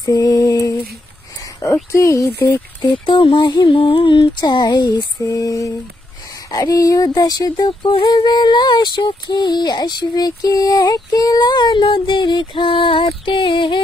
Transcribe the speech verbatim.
ও কি দেখতে তোমায় মন চাইছে, আরে উদাস দুপুর বেলা সখী আসবে কি একলা নদীর ঘাটে।